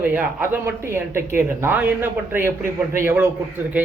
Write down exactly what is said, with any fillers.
அதை மட்டும் என்கிட்ட கேளு. நான் என்ன பண்ணுறேன், எப்படி பண்ணுறேன், எவ்வளோ கொடுத்துருக்கேன்,